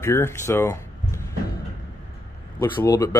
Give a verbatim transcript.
here, so looks a little bit better.